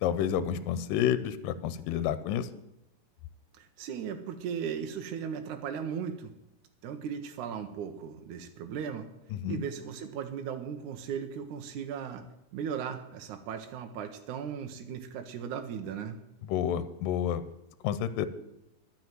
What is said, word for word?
talvez alguns conselhos para conseguir lidar com isso? Sim, é porque isso chega a me atrapalhar muito. Então eu queria te falar um pouco desse problema uhum. e ver se você pode me dar algum conselho que eu consiga melhorar essa parte, que é uma parte tão significativa da vida, né? Boa, boa, com certeza.